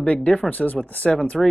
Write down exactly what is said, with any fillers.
Big differences with the seven three